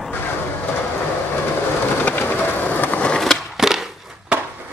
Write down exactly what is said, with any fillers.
(no speech)